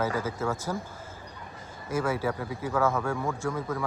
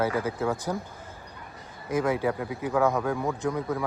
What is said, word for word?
বাড়িটা দেখতে পাচ্ছেন, এই বাড়িটি আপনি বিক্রি করা হবে। মোট জমির পরিমাণ